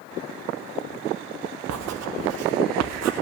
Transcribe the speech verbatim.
(no speech)